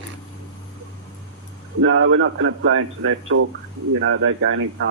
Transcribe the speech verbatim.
No, we're not going to play into their talk. You know, they're gaining time.